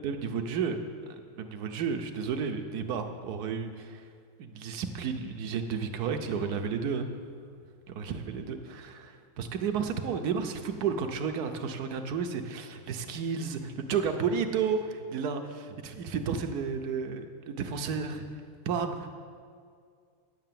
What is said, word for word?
même niveau de jeu, euh, même niveau de jeu, je suis désolé, mais Neymar aurait eu une discipline, une hygiène de vie correcte, il aurait lavé les deux. Hein. Il aurait lavé les deux. Parce que Neymar c'est trop, Neymar c'est le football, quand tu regardes, quand je le regarde jouer, c'est les skills, le joga bonito, il est là, il, il fait danser le, le, le défenseur, bam,